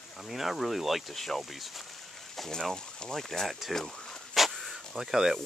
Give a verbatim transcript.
I mean, I really like the Shelbys, you know. I like that too. I like how that